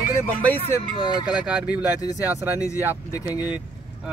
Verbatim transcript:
बम्बई से कलाकार भी बुलाए थे, जैसे आसरानी जी आप देखेंगे,